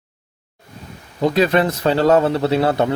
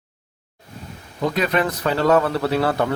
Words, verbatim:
okay friends, ஃபைனலாக வந்து பார்த்திங்கன்னா தமிழ்